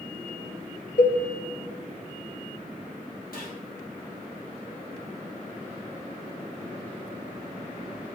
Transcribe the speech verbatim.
(no speech)